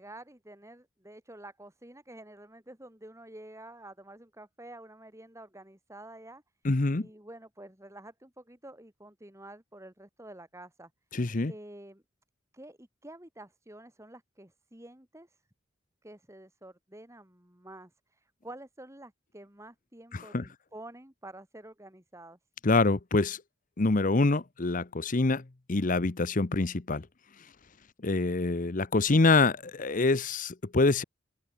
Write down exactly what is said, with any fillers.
llegar y tener, de hecho, la cocina, que generalmente es donde uno llega a tomarse un café, a una merienda organizada ya, Ujú. y bueno, pues relajarte un poquito y continuar por el resto de la casa. Sí, sí. Eh, ¿qué, y qué habitaciones son las que sientes que se desordenan más? ¿Cuáles son las que más tiempo disponen para ser organizadas? Claro, pues, número uno, la cocina y la habitación principal. Eh, la cocina es puede ser